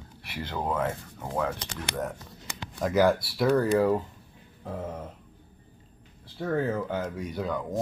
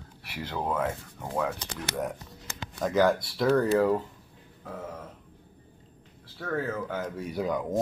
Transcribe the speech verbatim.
She's a wife. A wives do that. I got stereo, uh, stereo I Vs. I got one.